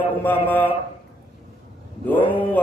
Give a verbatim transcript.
mama don